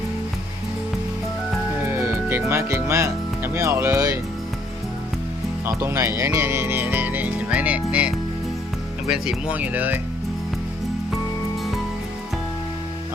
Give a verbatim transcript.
เออเก่งมากเก่งมากยังไม่ออกเลยออกตรงไหนเนี่ยเนี่ยเนี่ยเนี่ยเนี่ยเห็นไหมเนี่ยเนี่ยยังเป็นสีม่วงอยู่เลย